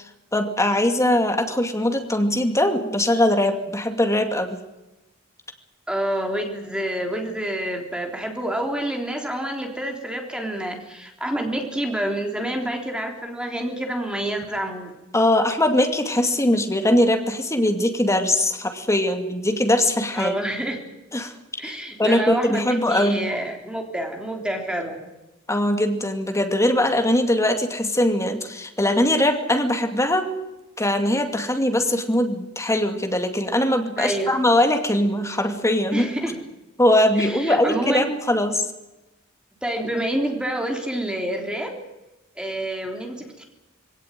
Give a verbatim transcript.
ببقى عايزة أدخل في مود التنطيط ده، بشغل راب، بحب الراب أوي. اه، ويجز. ويجز ب- بحبه. اول الناس عموما اللي ابتدت في الراب كان احمد مكي، ب- من زمان بقى كده، عارفه اللي هو اغاني كده مميزه عموما. اه، أحمد مكي تحسي مش بيغني راب، تحسي بيديكي درس، حرفيا بيديكي درس في الحياة. اه. لا، فأنا لا، هو كنت احمد بحبه مكي أوي. مبدع مبدع فعلا. اه جدا بجد، غير بقى الأغاني دلوقتي تحس إن الأغاني الراب أنا بحبها، كان هي تدخلني بس في مود حلو كده، لكن أنا ما ببقاش ايوه. فاهمة ولا كلمة حرفيا. هو بيقولوا أي كلام عموما، وخلاص. طيب بما انك بقى قلتي ال- الراب، آه وان انت